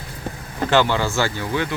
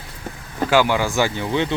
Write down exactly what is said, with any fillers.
Камера заднього виду.